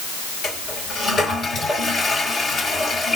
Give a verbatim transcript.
(no speech)